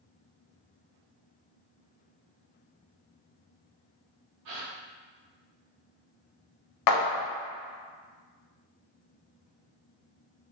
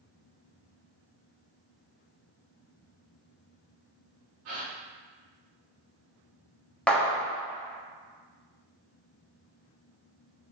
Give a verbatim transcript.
(no speech)